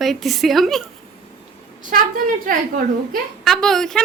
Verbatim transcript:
পাইতেছি আমি। সাবধানে ট্রাই করো, ওকে? আব্বু